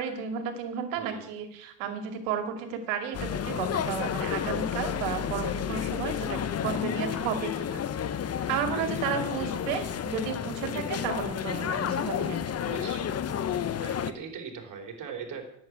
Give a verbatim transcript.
দুই ঘন্টা তিন ঘন্টা নাকি আমি যদি পরবর্তীতে পারি এটা যদি আগামীকাল বা পরবর্তী কোনো সময় কনভেনিয়েন্ট হবে। আমার মনে হয় তারা বুঝবে, যদি বুঝে থাকে তাহলে এটা এটা হয় এটা এটা